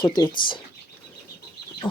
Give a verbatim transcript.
Put it